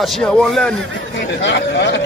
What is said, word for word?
àṣìyàn wọn lẹ́nu.